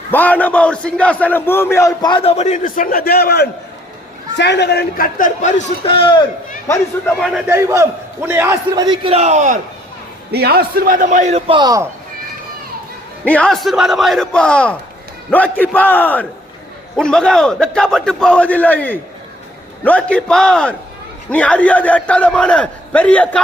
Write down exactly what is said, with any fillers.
வானம் அவர் சிங்காசனம், பூமி அவர் பாதபடி என்று சொன்ன தேவன், சேனைகளின் கர்த்தர் பரிசுத்தர், பரிசுத்தமான தெய்வம் உன்னை ஆசீர்வதிக்கிறார். நீ ஆசீர்வாதமாயிருப்பா, நீ ஆசீர்வாதமாயிருப்பா. நோக்கி பார், உன் முகம் வெட்கப்பட்டு போவதில்லை. நோக்கி பார், நீ அறியாத எட்டாதமான பெரிய